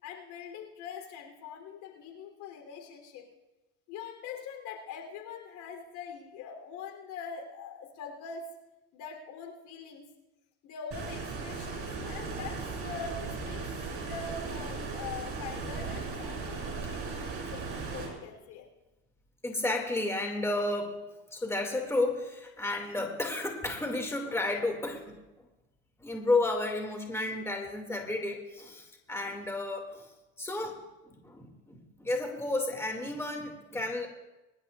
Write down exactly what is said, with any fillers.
and building trust and forming the meaningful relationship. You understand that everyone has the uh, own the uh, struggles, their own feelings, their own expressions, and that uh, speaks the uh, kinder and softer relationship, we can say. Exactly, and uh, so that's a true, and uh, we should try to improve our emotional intelligence every day. And uh, so, yes, of course, anyone can